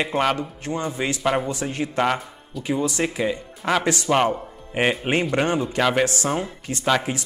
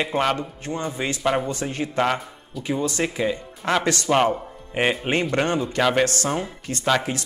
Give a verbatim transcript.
teclado de uma vez para você digitar o que você quer. Ah, pessoal, é, lembrando que a versão que está aqui